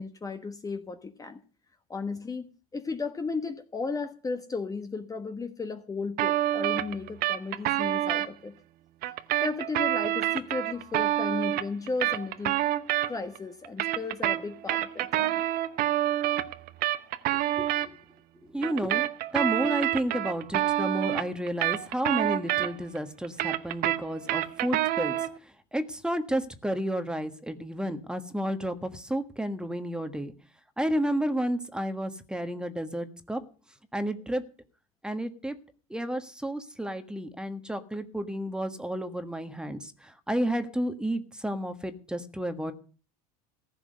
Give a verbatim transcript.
You try to save what you can. Honestly, if we documented all our spill stories, we'll probably fill a whole book or even make a comedy series out of it. Cafeteria life is secretly full of tiny adventures and little crises, and spills are a big part of that drama. You know, the more I think about it, the more I realize how many little disasters happen because of food spills. It's not just curry or rice, it even a small drop of soap can ruin your day. I remember once I was carrying a dessert cup and it tripped and it tipped ever so slightly and chocolate pudding was all over my hands. I had to eat some of it just to avoid